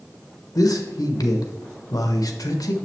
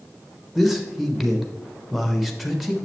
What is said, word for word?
This he get by stretching